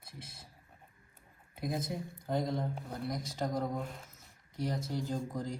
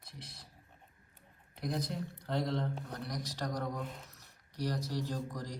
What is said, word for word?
শেষ। ঠিক আছে, হয়ে গেল। এবার নেক্সটটা করব, কি আছে যোগ করি।